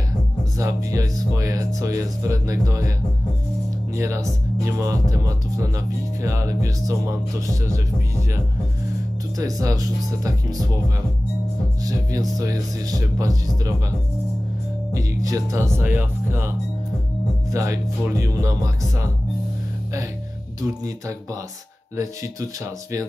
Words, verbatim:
zabijać swoje, co jest wredne gnoje. Nieraz nie ma tematów na nawijkę, ale wiesz co, mam to szczerze w pidzie. Tutaj zarzucę takim słowem, że więc to jest jeszcze bardziej zdrowe. I gdzie ta zajawka? Daj volume na maksa. Ej, dudni tak bas, leci tu czas, więc